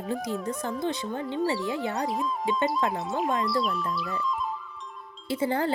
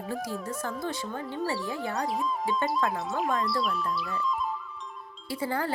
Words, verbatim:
தீர்ந்து சந்தோஷமா நிம்மதியா யாரையும் டிபெண்ட் பண்ணாம வாழ்ந்து வந்தாங்க. இதனால